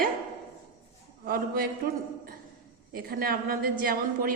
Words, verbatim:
অল্প একটু এখানে আপনাদের যেমন পরিমাণ